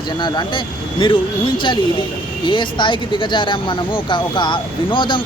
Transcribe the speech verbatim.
జనాలు. అంటే మీరు ఊహించాలి ఇది ఏ స్థాయికి దిగజారాం మనము. ఒక ఒక వినోదం